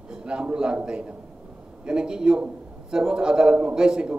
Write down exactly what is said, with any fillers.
राम्रो लाग्दैन, किनकि यो सर्वोच्च अदालतमा गइसक्यो